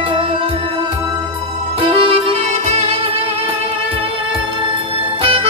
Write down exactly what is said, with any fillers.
(no speech)